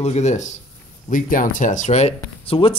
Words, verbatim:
Look at this, leak down test, right? So what's